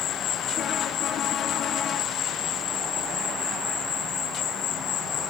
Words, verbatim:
(no speech)